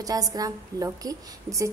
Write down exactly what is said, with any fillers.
पचास ग्राम लौकी, जिसे